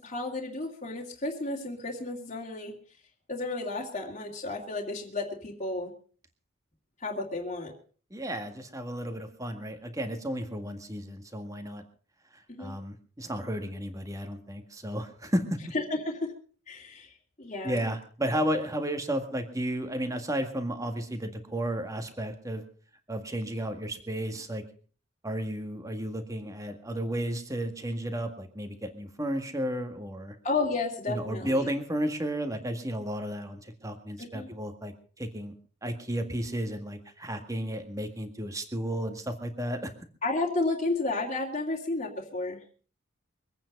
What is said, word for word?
holiday to do it for, and it's Christmas, and Christmas is only doesn't really last that much. So I feel like they should let the people have what they want. Yeah, just have a little bit of fun, right? Again, it's only for one season, so why not? Hmm. Um, it's not hurting anybody, I don't think. So Yeah. yeah. But how about how about yourself? Like, do you? I mean, aside from obviously the decor aspect of of changing out your space, like, are you are you looking at other ways to change it up? Like maybe get new furniture, or Oh yes, you know, or definitely. building furniture. Like I've seen a lot of that on TikTok and Instagram. Mhm. People like taking IKEA pieces and like hacking it and making it into a stool and stuff like that. I'd have to look into that. I've, I've never seen that before.